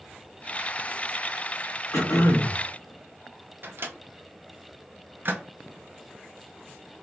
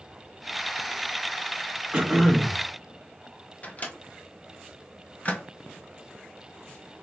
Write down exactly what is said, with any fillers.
(no speech)